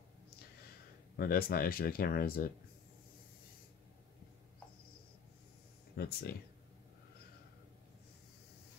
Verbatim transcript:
Well, that's not actually the camera, is it? Let's see.